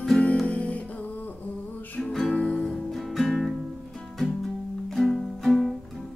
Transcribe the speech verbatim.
(no speech)